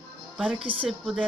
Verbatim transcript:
para que você pudesse